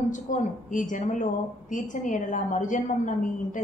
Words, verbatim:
ఉంచుకోను, ఈ జన్మలో తీర్చని ఎడల మరుజన్మం నా మీ ఇంట